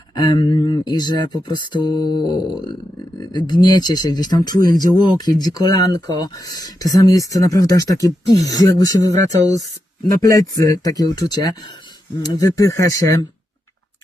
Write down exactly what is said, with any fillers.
um, i że po prostu gniecie się, gdzieś tam czuje, gdzie łokieć, gdzie kolanko. Czasami jest to naprawdę aż takie, puf, jakby się wywracał z, na plecy, takie uczucie. Wypycha się.